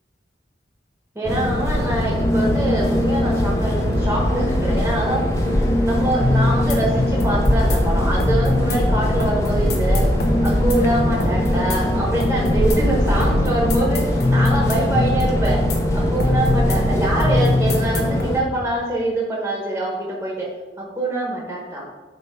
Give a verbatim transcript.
ஏன்னா நான் இப்போ வந்து உண்மையாக நான் ஷாக் ஷாக் வச்சுக்கிறேன். ஏன்னா நம்ம நான் வந்து ரசித்து பார்த்து தான் அந்த படம் அது வந்து முன்னாடி பாட்டு வரும்போது இது கூட மாட்டாங்க அப்படின்னு அந்த ரெண்டு சாங்ஸ் வரும்போது நானும் பயப்பாயிட்டே இருப்பேன். அப்போனா மாட்டாங்க யார் என்ன வந்து கிண்டல் பண்ணாலும் சரி இது பண்ணாலும் சரி அவங்க கிட்ட போயிட்டு அப்போனா மாட்டாங்க